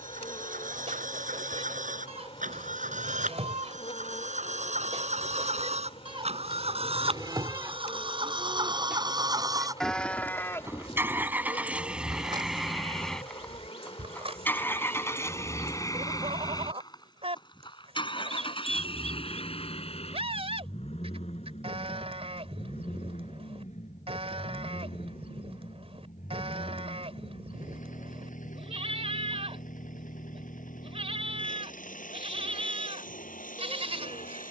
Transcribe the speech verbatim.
(no speech)